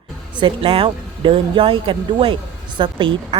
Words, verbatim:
เสร็จแล้วเดินย่อยกันด้วยสตรีท